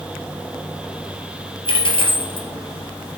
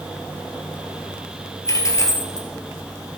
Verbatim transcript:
(no speech)